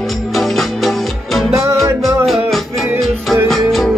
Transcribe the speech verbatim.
And I know how it feels for you.